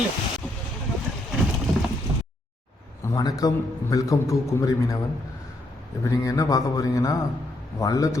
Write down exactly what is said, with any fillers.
வணக்கம், welcome to Kumari மீனவன். இப்போ நீங்கள் என்ன பார்க்க போகிறீங்கன்னா, வள்ளத்தில்